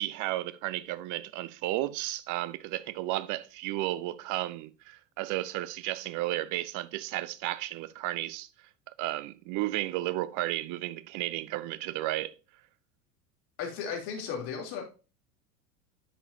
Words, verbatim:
see how the Carney government unfolds, um, because I think a lot of that fuel will come, as I was sort of suggesting earlier, based on dissatisfaction with Carney's um, moving the Liberal Party and moving the Canadian government to the right. I, th- I think so. But they also have,